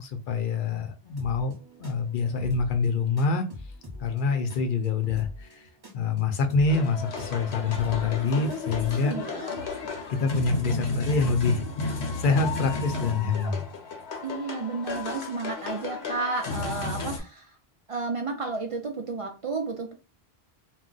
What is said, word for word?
supaya mau, eee, biasain makan di rumah, karena istri juga udah, eee, masak nih, masak sesuai saran-saran tadi, sehingga kita punya kebiasaan baru yang lebih sehat, praktis, dan hemat. Iya bener banget, semangat aja Kak, eee, apa, eee, memang kalau itu tuh butuh waktu, butuh